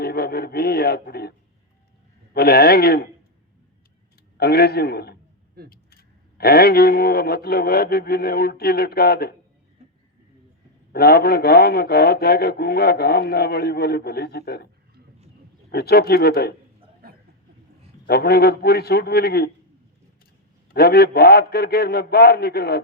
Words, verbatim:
सेवा फिर भी याद पड़ी बोले हैंगिंग अंग्रेजी में बोले हैंगिंग का मतलब है बीबी ने उल्टी लटका दे अपने गांव में कहा था कि गूंगा काम ना बड़ी बोले भली जी तारी चौकी बताई अपने को पूरी छूट मिल गई जब ये बात करके मैं बाहर निकल रहा था